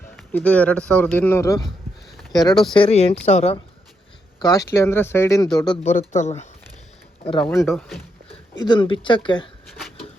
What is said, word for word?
ಇದು ಎರಡು ಸಾವಿರದ ಇನ್ನೂರು, ಎರಡು ಸೇರಿ ಎಂಟು ಸಾವಿರ. ಕಾಸ್ಟ್ಲಿ ಅಂದರೆ ಸೈಡಿನ ದೊಡ್ಡದು ಬರುತ್ತಲ್ಲ ರೌಂಡು, ಇದನ್ನು ಬಿಚ್ಚೋಕ್ಕೆ